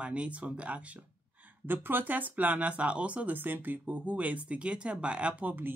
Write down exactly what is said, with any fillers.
emanates from the action. The protest planners are also the same people who were instigated by IPOB